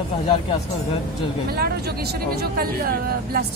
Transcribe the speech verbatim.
हजार के आसपास घर जल गए। मलाड और जोगेश्वरी में जो कल ब्लास्ट